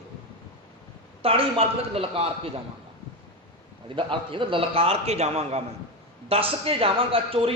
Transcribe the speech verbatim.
ਤਾੜੀ ਮਾਰ ਕੇ ਲਲਕਾਰ ਕੇ ਜਾਵਾਂਗਾ। ਤਾੜੀ ਦਾ ਅਰਥ ਇਹਦਾ ਲਲਕਾਰ ਕੇ ਜਾਵਾਂਗਾ, ਮੈਂ ਦੱਸ ਕੇ ਜਾਵਾਂਗਾ, ਚੋਰੀ